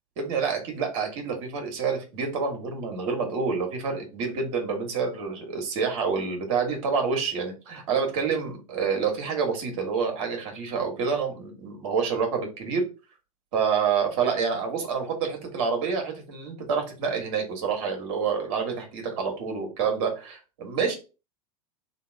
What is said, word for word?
يا ابني لأ أكيد لأ، أكيد لو في فرق سعر كبير طبعًا من غير ما من غير ما تقول، لو في فرق كبير جدًا ما بين سعر السياحة والبتاعة دي طبعًا وِش يعني، أنا باتكلم آآ لو في حاجة بسيطة اللي هو حاجة خفيفة أو كده أنا ما هواش الرقم الكبير، ف فلأ يعني بُص أنا بافضّل حتّة العربية، حتّة إن أنت تعرف تتنقل هناك بصراحة، يعني اللي هو العربية تحت إيدك على طول والكلام ده، ماشي